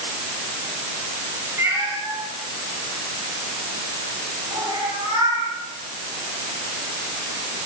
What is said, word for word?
(no speech)